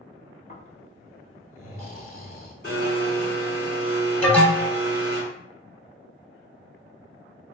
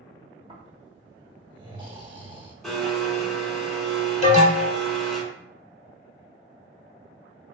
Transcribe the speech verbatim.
(no speech)